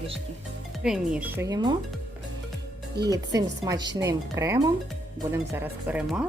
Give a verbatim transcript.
трішки примішуємо. І цим смачним кремом будемо зараз перемазувати